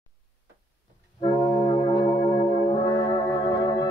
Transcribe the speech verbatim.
(no speech)